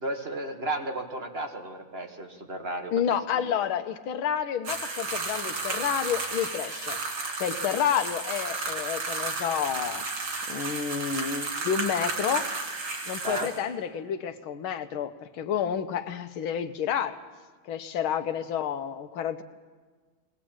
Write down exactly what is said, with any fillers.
Deve essere grande quanto una casa, dovrebbe essere questo terrario, perché No, se- allora il terrario, in base a quanto è grande il terrario, lui cresce. Se il terrario è, eh, che ne so, mm, di un metro, non puoi eh, pretendere che lui cresca un metro, perché comunque eh, si deve girare. Crescerà, che ne so, un quaranta